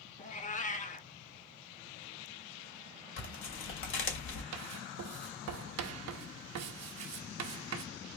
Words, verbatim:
(no speech)